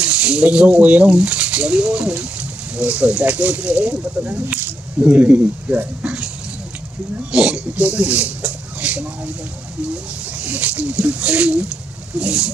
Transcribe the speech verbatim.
Linh rồi nó khởi ra chỗ thế mà tao đang